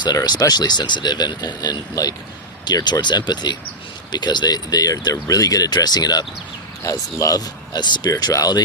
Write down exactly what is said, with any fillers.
that are especially sensitive and, and, and like geared towards empathy, because they, they are they're really good at dressing it up as love, as spirituality.